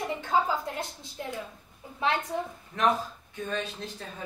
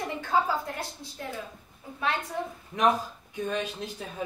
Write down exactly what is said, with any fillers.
den Kopf auf der rechten Stelle und meinte, noch gehöre ich nicht der Hölle.